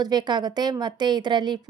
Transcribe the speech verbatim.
ಓದಬೇಕಾಗುತ್ತೆ ಮತ್ತು ಇದರಲ್ಲಿ